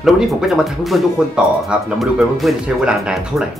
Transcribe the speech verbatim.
แล้ววันนี้ผมก็จะมาทำเพื่อนๆทุกคนต่อครับเรามาดูกันว่าเพื่อนๆจะใช้เวลานานเท่าไหร่